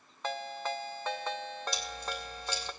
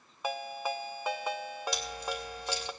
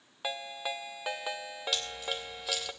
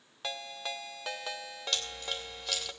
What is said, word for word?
(no speech)